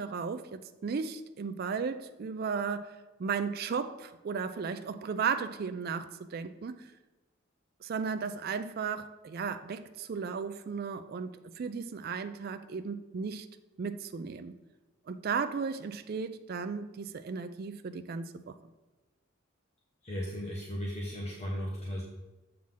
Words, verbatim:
darauf, jetzt nicht im Wald über meinen Job oder vielleicht auch private Themen nachzudenken, sondern das einfach ja, wegzulaufen und für diesen einen Tag eben nicht mitzunehmen. Und dadurch entsteht dann diese Energie für die ganze Woche. Ja, das klingt echt wirklich richtig entspannt und auch total